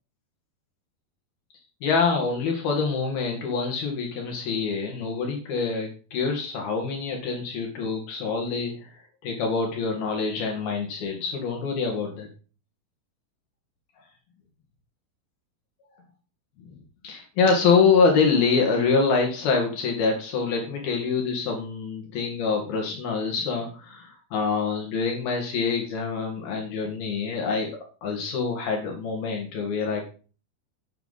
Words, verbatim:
Yeah, only for the moment. Once you become C A, nobody ca- cares how many attempts you took. So all they take about your knowledge and mindset. So don't worry about that. Yeah, so uh, the la- real lives, I would say that. So let me tell you this something uh, personal. So, uh, during my C A exam um, and journey, I also had a moment where I